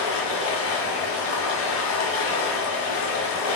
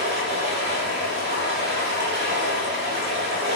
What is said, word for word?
(no speech)